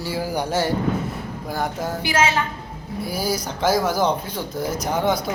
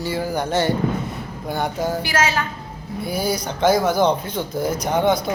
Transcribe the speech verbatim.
झालं आहे पण आता फिरायला मी सकाळी माझं ऑफिस होतं चार वाजता